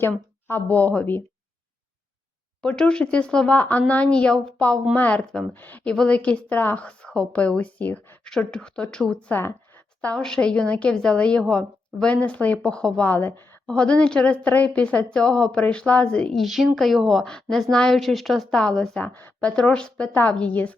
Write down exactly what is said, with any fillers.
а Богові. Почувши ці слова, Ананія впав мертвим, і великий страх схопив усіх, що хто чув це. Ставши, юнаки взяли його, винесли і поховали. Години через три після цього прийшла і жінка його, не знаючи, що сталося. Петро ж спитав її,